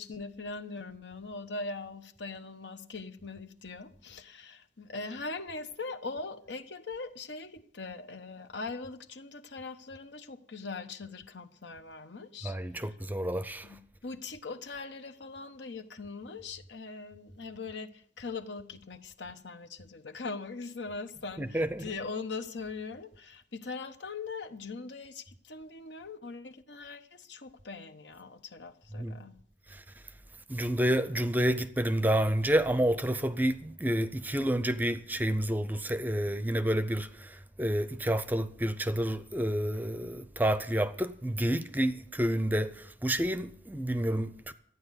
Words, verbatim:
içinde falan diyorum ben ona. O da ya of dayanılmaz keyif meyif diyor. Her neyse o Ege'de şeye gitti. Ayvalık Cunda taraflarında çok güzel çadır kamplar varmış. Ay çok güzel oralar. Butik otellere falan da yakınmış. Ee, böyle kalabalık gitmek istersen ve çadırda kalmak istemezsen diye onu da söylüyorum. Bir taraftan da Cunda'ya hiç gittim bilmiyorum. Oraya giden herkes çok beğeniyor o tarafları. Cunda'ya Cunda'ya gitmedim daha önce ama o tarafa bir e, iki yıl önce bir şeyimiz oldu. Se- e, yine böyle bir e, iki haftalık bir çadır e, tatili yaptık. Geyikli köyünde. Bu şeyin bilmiyorum